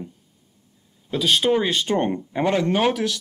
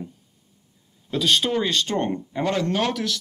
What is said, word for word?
But the story is strong, and what I've noticed